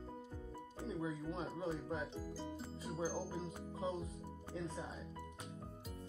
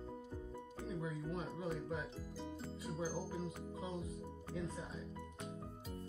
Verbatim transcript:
anywhere you want really, but this is where it opens, close, inside.